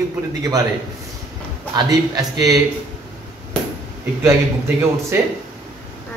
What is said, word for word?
উপরের দিকে বাড়ে। আদিব আজকে একটু আগে ঘুম থেকে উঠছে,